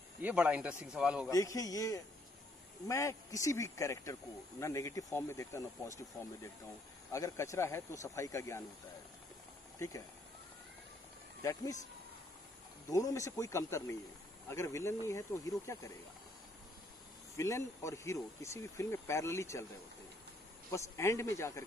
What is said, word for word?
ये बड़ा इंटरेस्टिंग सवाल होगा। देखिए, ये मैं किसी भी कैरेक्टर को ना नेगेटिव फॉर्म में देखता हूँ ना पॉजिटिव फॉर्म में देखता हूँ। अगर कचरा है तो सफाई का ज्ञान होता है, ठीक है। दैट मीन्स दोनों में से कोई कमतर नहीं है। अगर विलन नहीं है तो हीरो क्या करेगा? विलन और हीरो किसी भी फिल्म में पैरेलली चल रहे होते हैं, बस एंड में जाकर